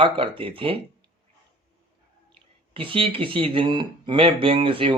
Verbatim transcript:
करते थे, किसी किसी दिन मैं व्यंग से